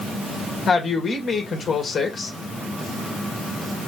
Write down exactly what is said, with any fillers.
How do you read me, Control six?